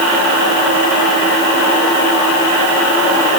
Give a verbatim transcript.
(no speech)